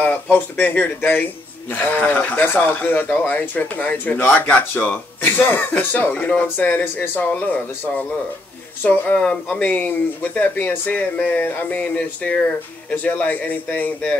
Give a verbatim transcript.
Uh, supposed to be here today. Uh, that's all good though. I ain't tripping. I ain't tripping. No, I got y'all. For sure, for sure. You know what I'm saying? It's it's all love. It's all love. So um, I mean, with that being said, man, I mean, is there is there like anything that